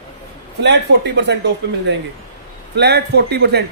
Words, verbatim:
Flat forty percent of पे मिल जाएंगे, flat forty percent.